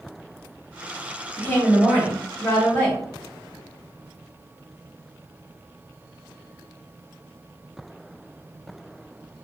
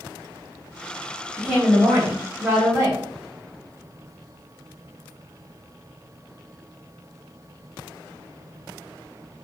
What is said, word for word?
He came in the morning, rather late.